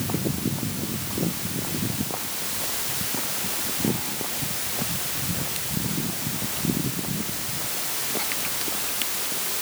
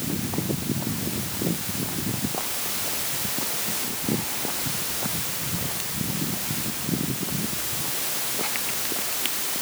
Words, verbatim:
(no speech)